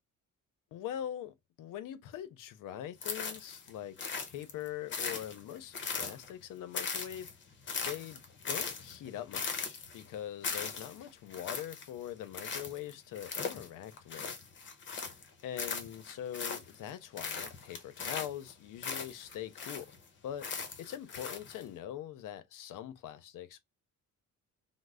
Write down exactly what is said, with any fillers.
Well, when you put dry things like paper or most plastics in the microwave, they don't heat up much because there's not much water for the microwaves to interact with. And so that's why paper towels usually stay cool. But it's important to know that some plastics